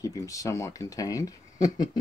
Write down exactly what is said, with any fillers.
Keep him somewhat contained.